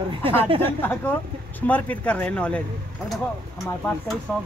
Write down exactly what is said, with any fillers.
जनता को समर्पित कर रहे हैं नॉलेज। और देखो हमारे पास कई शौक